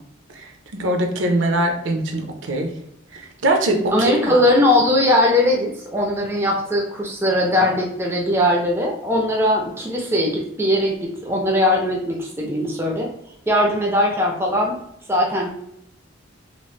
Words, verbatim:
Çünkü orada kelimeler benim için okey. Gerçi okey. Amerikalıların olduğu yerlere git. Onların yaptığı kurslara, derneklere, bir yerlere. Onlara kiliseye git, bir yere git. Onlara yardım etmek istediğini söyle. Yardım ederken falan zaten